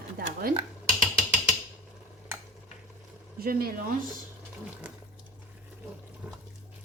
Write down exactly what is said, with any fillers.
d'Aaron. Je mélange.